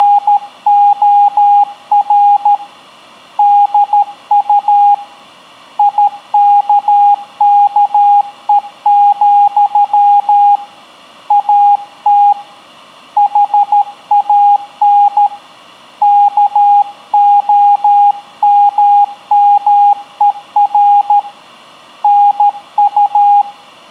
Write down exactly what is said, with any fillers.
(no speech)